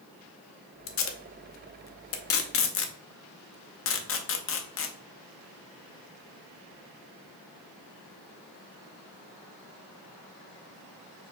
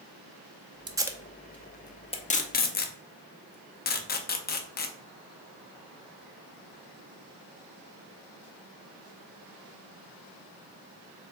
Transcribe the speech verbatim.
(no speech)